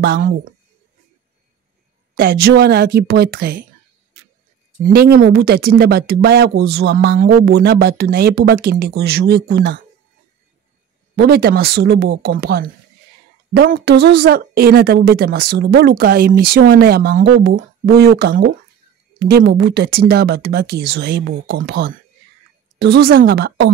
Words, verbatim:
bango. Ta joana ki poetre. Ndenge Mobutu atinda batu baya kozwa mango bona batu na ye po bakende ko jouer kuna. Bobeta masolo bo comprendre. Donc tozo za enata bobeta masolo bo luka émission wana ya mangobo boyo kango nde Mobutu atinda batu bakezwa ye bo comprendre. Tozo zanga ba